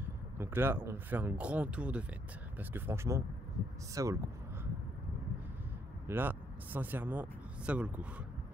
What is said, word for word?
Donc là on fait un grand tour de fête parce que franchement ça vaut le coup. Là sincèrement ça vaut le coup.